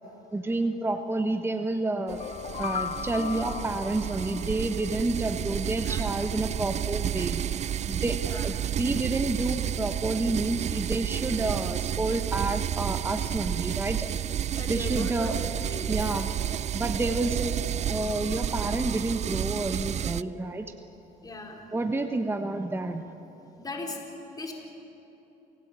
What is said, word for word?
doing properly, they will uh, uh, tell your parents only they didn't uh, grow their child in a proper way. They we didn't do properly means they should uh, scold as uh, us only, right? They That's should, uh, true. yeah, but they will say uh, your parent didn't grow you well, right? Yeah. What do you think about that? That is this